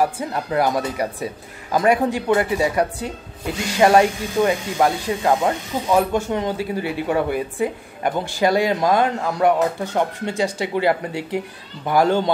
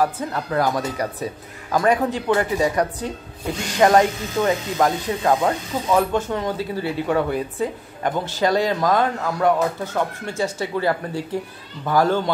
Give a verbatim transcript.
আছেন আপনারা আমাদের কাছে। আমরা এখন যে প্রোডাক্টটি দেখাচ্ছি এটি সেলাইকৃত একটি বালিশের কভার, খুব অল্প সময়ের মধ্যে কিন্তু রেডি করা হয়েছে এবং সেলাইয়ের মান আমরা অর্থাৎ সবসময় চেষ্টা করি আপনাদেরকে ভালো